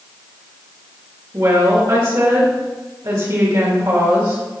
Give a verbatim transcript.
well? I said, as he again paused.